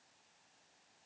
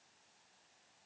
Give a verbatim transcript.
(no speech)